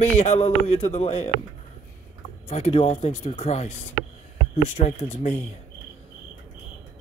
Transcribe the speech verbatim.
me. Hallelujah to the Lamb. For I can do all things through Christ, who strengthens me.